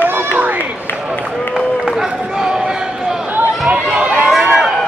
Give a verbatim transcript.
Let's go!